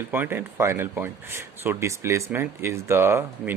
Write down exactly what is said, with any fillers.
point and final point. So displacement is the